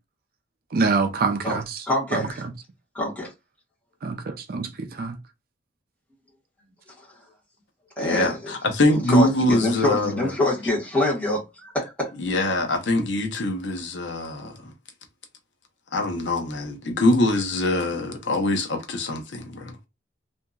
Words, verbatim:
No, Comcast. Oh, Comcast. Comcast. Comcast. Comcast owns Peacock. And I think Google is. Them shorts, uh, them shorts get slim, yo. Yeah, I think YouTube is. Uh, I don't know, man. Google is uh, always up to something, bro.